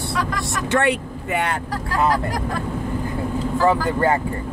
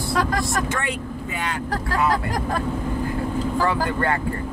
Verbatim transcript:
strike that comment from the record.